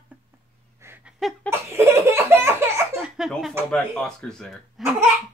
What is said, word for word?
Don't fall back, Oscar's there.